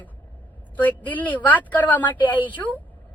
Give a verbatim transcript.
તો એક દિલની વાત કરવા માટે આવી છું.